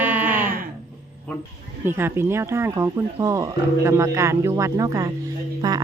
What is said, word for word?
นี่ค่ะเป็นแนวทางของคุณพ่อกรรมการอยู่วัดเนาะค่ะ